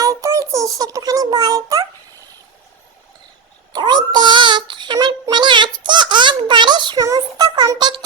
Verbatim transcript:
তুলছিস একটুখানি বল তো। ওই দেখ আমার মানে আজকে একবারে সমস্ত কম্প্যাক্ট